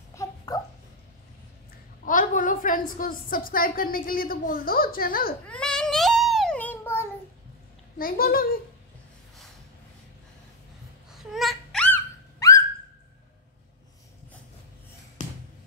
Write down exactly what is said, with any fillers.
और बोलो फ्रेंड्स को सब्सक्राइब करने के लिए तो बोल दो चैनल। मैंने नहीं बोलू नहीं बोलोगी ना।